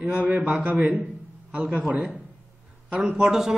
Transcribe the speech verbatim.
এভাবে বাঁকাবেন হালকা করে, কারণ ফটোশপে